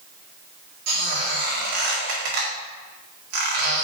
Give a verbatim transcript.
(no speech)